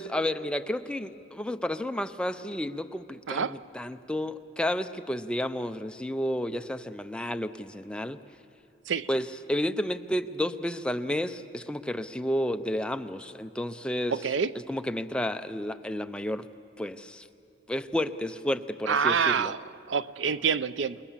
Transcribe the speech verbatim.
a ver, mira, creo que vamos para hacerlo más fácil y no complicarme Ajá. tanto, cada vez que pues digamos recibo ya sea semanal o quincenal, Sí. pues evidentemente dos veces al mes es como que recibo de ambos, Ok. entonces es como que me entra la, la mayor, pues, es fuerte, es fuerte, por así decirlo. Ah, ok, entiendo, entiendo.